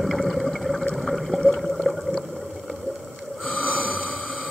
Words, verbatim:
(no speech)